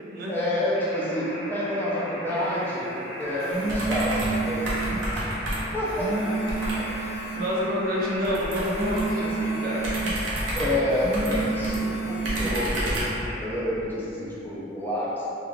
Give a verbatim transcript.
É, tipo assim, entrou na faculdade, é, cara, nossa, na verdade, não, não, não, assim, cara. É, isso, eu disse assim, tipo, o lápis.